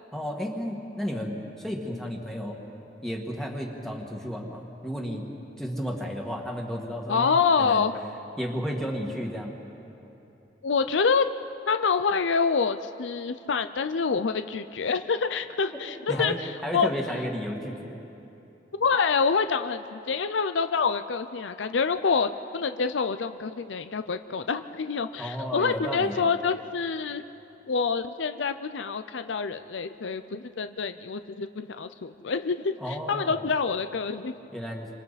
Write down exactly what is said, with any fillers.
哦，哎，那那你们，所以平常你朋友也不太会找你出去玩吗？如果你就是这么宅的话，他们都知道，所以可能哦，也不会揪你去这样。我觉得他们会约我吃饭，但是我会拒绝。就你还是会还会特我别想一个理由拒绝。对，我会讲的很直接，因为他们都知道我的个性啊。感觉如果不能接受我这种个性的人，应该不会跟我当朋友。我哦，会直有道理耶。接说，就是我现在不想要看到人类，所以不是针对你，我只是不想要出门。他们都知哦，道我的个性。原来如此。